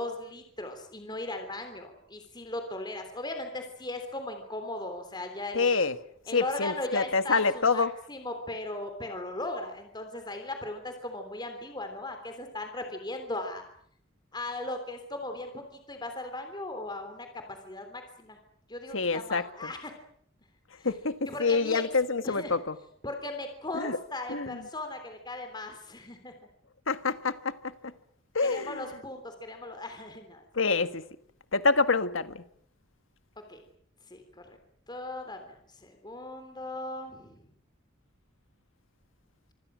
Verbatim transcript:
dos litros y no ir al baño, y sí lo toleras. Obviamente sí es como incómodo, o sea, ya el, sí, el sí, órgano sí, ya te está sale a su todo máximo, pero, pero lo logra. Entonces ahí la pregunta es como muy ambigua, ¿no? ¿A qué se están refiriendo? ¿A, a lo que es como bien poquito y vas al baño, o a una capacidad máxima? Yo digo sí, que exacto. Sí, ya a mí se me hizo muy poco. Porque me consta en persona que le cabe más. Queremos los puntos, queremos los... no. Sí, sí, sí. Te toca preguntarme. Ok, sí, correcto. Dame un segundo.